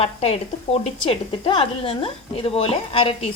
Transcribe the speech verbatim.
പട്ട എടുത്ത് പൊടിച്ചെടുത്തിട്ട് അതിൽ നിന്ന് ഇതുപോലെ അര ടീസ്പൂൺ